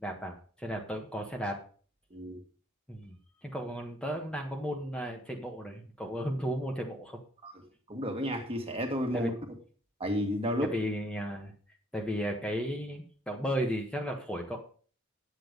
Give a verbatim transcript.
đạp à? Xe đạp tớ cũng có xe đạp. Ừ. Ừ. Thế cậu còn tớ cũng đang có môn à, chạy bộ đấy, cậu có hứng thú môn chạy bộ không? Cũng được đó nha, chia sẻ tôi Tại vì môn. Tại vì đôi tại lúc vì à, tại vì à, cái cậu bơi thì chắc là phổi cậu